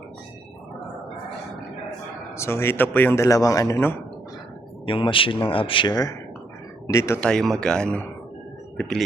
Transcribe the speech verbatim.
So ito po yung dalawang ano no, yung machine ng AppShare. Dito tayo mag-ano, pipili